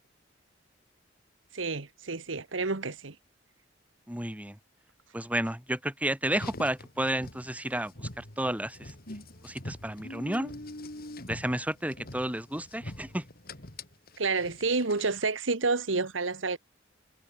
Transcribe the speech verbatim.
Sí, sí, sí, esperemos que sí. Muy bien. Pues bueno, yo creo que ya te dejo para que pueda entonces ir a buscar todas las este, cositas para mi reunión. Deseame suerte de que a todos les guste. Claro que sí, muchos éxitos y ojalá salga